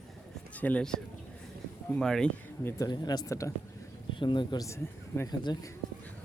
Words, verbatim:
ছেলের বাড়ি, ভিতরে রাস্তাটা সুন্দর করছে, দেখা যাক।